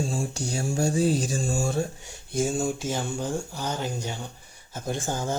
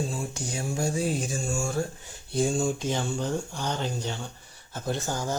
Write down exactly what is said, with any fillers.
നൂറ്റി എൺപത് ഇരുന്നൂറ് ഇരുന്നൂറ്റി അമ്പത് ആ റേഞ്ചാണ്. അപ്പോൾ ഒരു സാധാരണ